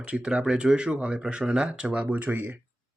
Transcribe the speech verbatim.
ચિત્ર આપણે જોઈશું. હવે પ્રશ્નોના જવાબો જોઈએ.